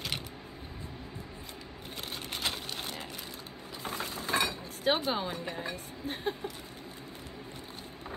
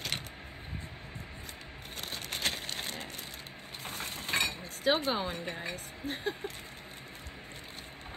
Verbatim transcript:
Okay. I'm still going, guys.